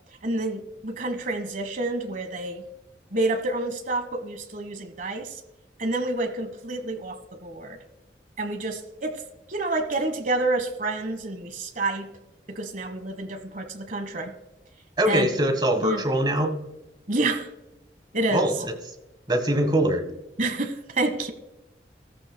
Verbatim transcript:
And then we kind of transitioned where they made up their own stuff, but we were still using dice. And then we went completely off the board. And we just, it's, you know, like getting together as friends, and we Skype because now we live in different parts of the country. Okay, and, so it's all virtual now? Yeah, it is. Oh, that's, that's even cooler. Thank you.